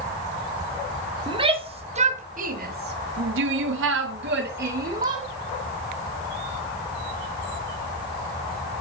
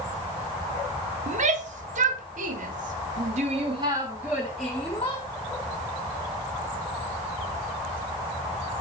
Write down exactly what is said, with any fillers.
Mister Penis, do you have good aim?